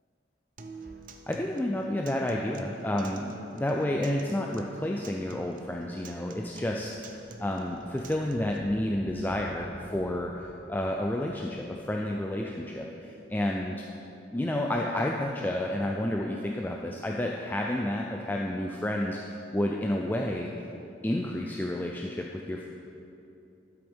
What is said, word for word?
I think it might not be a bad idea. Um, that way, and it's not replacing your old friends, you know, it's just um, fulfilling that need and desire for uh, a relationship, a friendly relationship. And, you know, I, I betcha, and I wonder what you think about this. I bet having that, like having new friends, would in a way increase your relationship with your